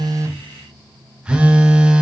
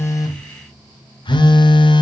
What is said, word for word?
(no speech)